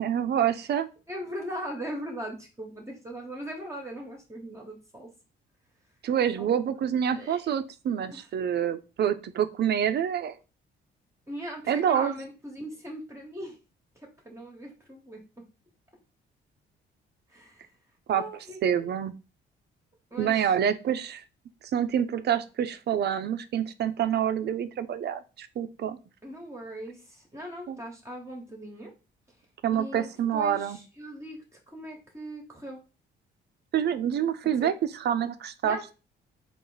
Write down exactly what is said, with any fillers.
Rocha. É verdade, é verdade. Desculpa, tens toda a razão, mas é verdade, eu não gosto mesmo nada de salsa. Tu és boa para cozinhar para os outros, mas uh, para, tu, para comer é, yeah, é dose. Normalmente cozinho sempre para mim, que é para não haver problema. Pá, percebo. Mas... Bem, olha, depois, se não te importares, depois falamos, que entretanto está na hora de eu ir trabalhar, desculpa. No worries. Não, não, estás à vontadinha. Que é uma e péssima hora. Eu digo-te como é que correu. Depois diz-me o feedback e se realmente gostaste.